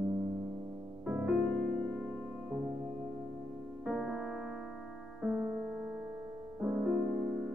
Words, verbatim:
(no speech)